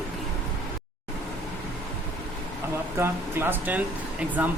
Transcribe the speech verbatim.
अब आपका class tenth exam